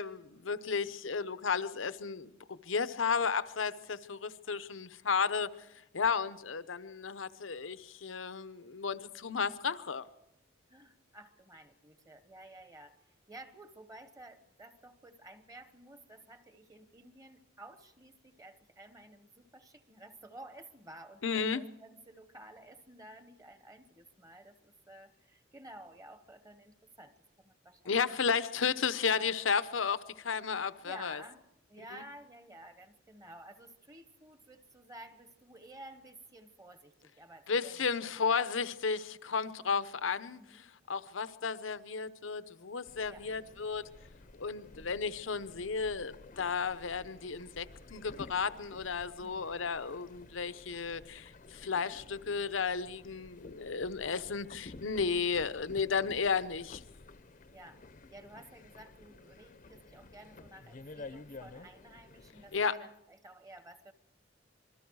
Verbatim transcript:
wirklich, äh, lokales Essen probiert habe, abseits der touristischen Pfade. Ja, und, äh, dann hatte ich, ähm, Montezumas Rache. Ach du meine Güte. Ja, ja, ja. Ja gut, wobei ich da das doch kurz einwerfen muss, das hatte ich in Indien ausschließlich, als ich einmal in einem super schicken Restaurant essen war und das Mhm. ganze lokale Essen da nicht ein einziges Mal. Das ist, äh, genau, ja auch dann interessant. Das kann man Ja, wahrscheinlich vielleicht tötet ja die Schärfe auch die Keime ab, wer weiß. Ja, Mhm. ja, ja, ja, ganz genau. Also Streetfood würdest du sagen, bist du eher ein bisschen vorsichtig, aber Bisschen generell. vorsichtig, kommt drauf an, auch was da serviert wird, wo es Ja. serviert wird. Und wenn ich schon sehe, da werden die Insekten gebraten oder so oder irgendwelche Fleischstücke da liegen im Essen, ne, ne, dann eher nicht. Ja. Ja, du hast ja gesagt, du du richtest dich auch gerne so nach Hier ne, der Empfehlungen Julian, von ne? Einheimischen. Das wäre Ja. dann vielleicht auch eher was, wenn